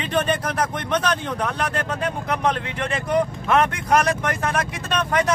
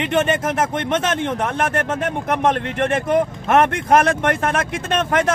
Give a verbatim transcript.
Video देखने का कोई मजा नहीं होता। अल्लाह दे बंदे मुकम्मल वीडियो देखो। हाँ भी खालिद भाई साला कितना फायदा